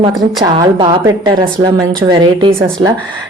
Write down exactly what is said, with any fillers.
మాత్రం చాలా బాగా పెట్టారు అసలు, మంచి వెరైటీస్ అసలు